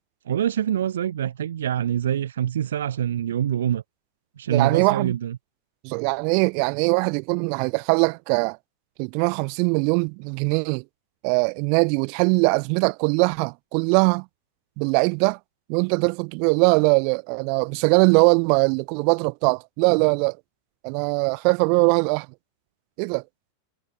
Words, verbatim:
والله أنا شايف إن هو الزمالك بيحتاج يعني زي خمسين سنة عشان يقوم بقومة، عشان يعني الموضوع ايه صعب واحد جدا. يعني ايه يعني ايه واحد يكون هيدخل لك آه، ثلاثمائة وخمسين مليون جنيه آه، النادي، وتحل ازمتك كلها كلها باللعيب ده، وانت ترفض تبيعه؟ لا لا لا، انا بالسجان اللي هو الم- الكليوباترا بتاعته، لا لا لا، انا خايف ابيعه واروح الاهلي. ايه ده؟